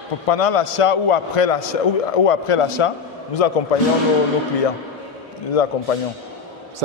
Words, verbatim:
Pendant l'achat ou après l'achat, ou, ou après l'achat, nous accompagnons nos, nos clients. Nous accompagnons.